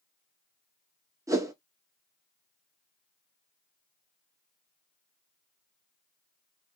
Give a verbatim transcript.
(no speech)